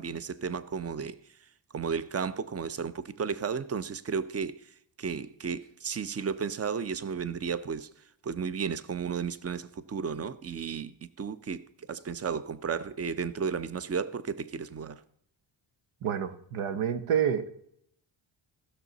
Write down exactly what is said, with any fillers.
Viene este tema como de, como del campo, como de estar un poquito alejado, entonces creo que, que, que sí, sí lo he pensado y eso me vendría pues, pues muy bien, es como uno de mis planes a futuro, ¿no? Y, y tú, ¿qué has pensado? ¿Comprar eh, dentro de la misma ciudad? ¿Por qué te quieres mudar? Bueno, realmente